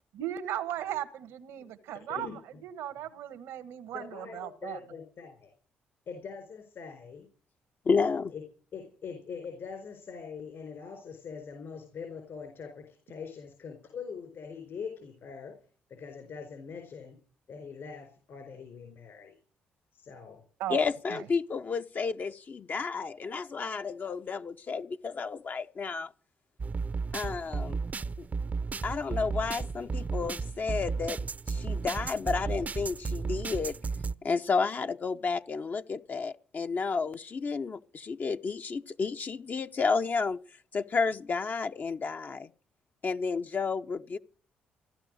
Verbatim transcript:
Do you know what happened, Geneva? Because I'm, you know, that really made me wonder so about that. Say. It doesn't say. No. It, it, it, it doesn't say, and it also says that most biblical interpretations conclude that he did keep her because it doesn't mention that he left or that he remarried. So. Yeah, some people would say that she died, and that's why I had to go double check because I was like, now, um, I don't know why some people said that she died, but I didn't think she did. And so I had to go back and look at that. And no, she didn't, she did, he, she, he, she did tell him to curse God and die. And then Job rebuked.